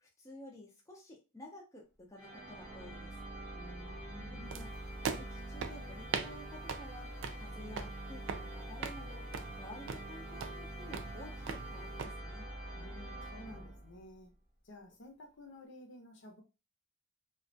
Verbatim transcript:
普通より少し長く浮かぶことが多いです。この空気中でどれくらい浮かぶのは風や空気の流れなど周りの環境によっても大きく変わりますね。うん、そうなんですね。じゃあ洗濯のり入りのシャボ